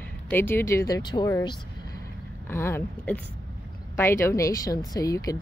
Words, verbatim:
they do do their tours. Um, it's by donation, so you could